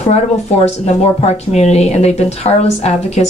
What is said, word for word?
incredible force in the Moore Park community, and they've been tireless advocates